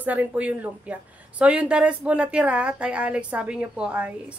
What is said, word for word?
na rin po yung lumpia. So, yung the rest po natira, Tay Alex, sabi niyo po ay